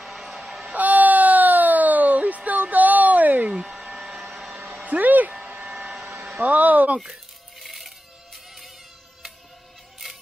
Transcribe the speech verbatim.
Oh, he's still going. See? Oh.